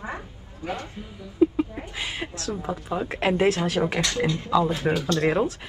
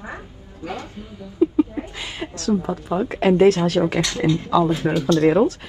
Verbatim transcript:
Het is een badpak. En deze had je ook echt in alle kleuren van de wereld.